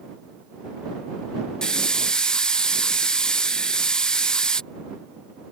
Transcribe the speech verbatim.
(no speech)